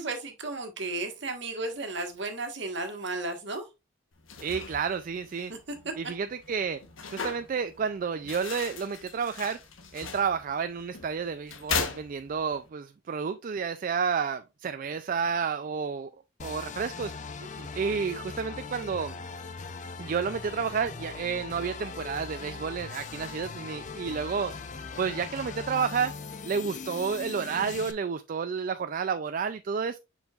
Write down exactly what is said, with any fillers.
Fue así como que este amigo es en las buenas y en las malas, ¿no? Sí, claro, sí, sí. Y fíjate que justamente cuando yo le, lo metí a trabajar, él trabajaba en un estadio de béisbol vendiendo pues productos, ya sea cerveza o, o refrescos. Y justamente cuando yo lo metí a trabajar, ya eh, no había temporadas de béisbol en, aquí en la ciudad. Y, y luego, pues ya que lo metí a trabajar, le gustó el horario, le gustó la jornada laboral y todo eso.